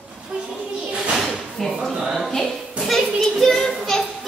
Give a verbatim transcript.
fifty. Okay? fifty-two, fifty.